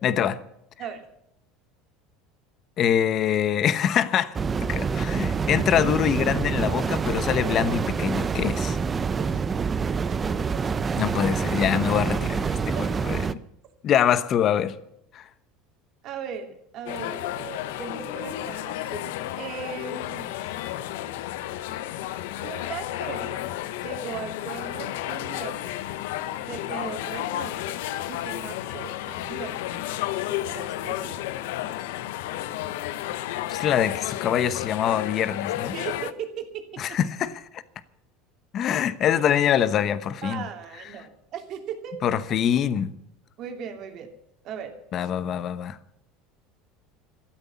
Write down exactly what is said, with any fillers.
Ahí te va. A ver. Eh, Entra duro y grande en la boca, pero sale blando y pequeño. ¿Qué es? No puede ser, ya me voy a retirar de este juego. eh. Ya vas tú, a ver. A ver, a ver. Eh, ¿Sabes que llegó al bronce de tener presidente? Es la de que su caballo se llamaba Viernes, ¿no? Esa también ya me la sabía, por fin. Ah, no. Por fin. Muy bien, muy bien. A ver. Va, va, va, va, va.